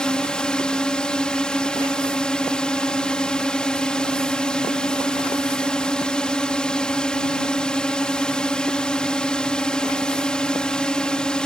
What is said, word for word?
(no speech)